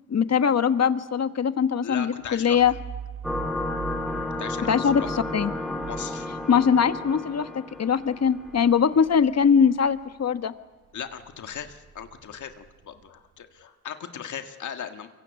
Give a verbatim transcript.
متابع وراك بقى بالصلاة وكده، فأنت مثلًا لا، جيت كنت عايش الكلية لوحدي. كنت عايش كنت هنا في عايش مصر لوحدك في بقى. السعودية. مصر. ما عشان عايش في مصر لوحدك لوحدك هنا، يعني باباك مثلًا اللي كان مساعدك في الحوار ده. لا، انا كنت بخاف انا كنت بخاف انا كنت ب... ب- كنت انا كنت بخاف اقلق ان